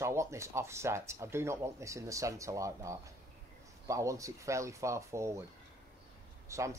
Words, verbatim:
So I want this offset. I do not want this in the centre like that, but I want it fairly far forward. So I'm